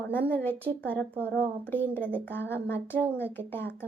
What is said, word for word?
நம்ம வெற்றி பெற போகிறோம் அப்படின்றதுக்காக மற்றவங்க கிட்ட அக்கம்